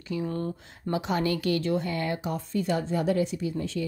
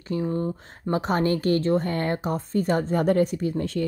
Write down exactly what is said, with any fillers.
की हूँ। मखाने के जो है काफ़ी ज़्यादा रेसिपीज़ में शेयर